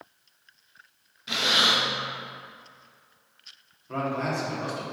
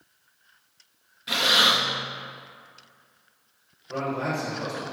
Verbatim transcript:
Run Lansing